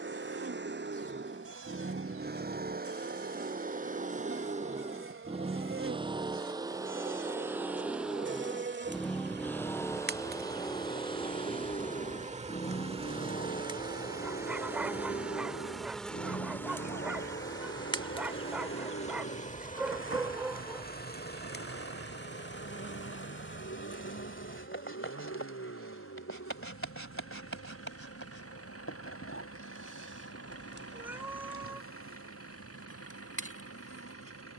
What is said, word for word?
(no speech)